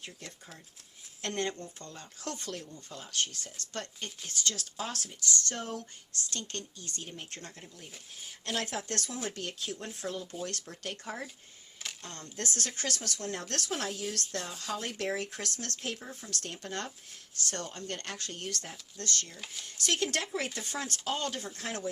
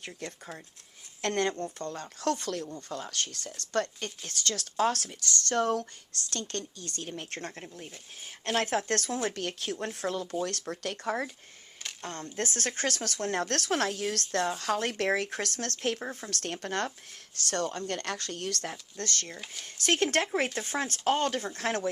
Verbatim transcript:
your gift card, and then it won't fall out. Hopefully it won't fall out, she says. But it, it's just awesome. It's so stinking easy to make. You're not going to believe it. And I thought this one would be a cute one for a little boy's birthday card. Um, this is a Christmas one. Now this one I used the Holly Berry Christmas paper from Stampin' Up. So I'm going to actually use that this year. So you can decorate the fronts all different kind of ways.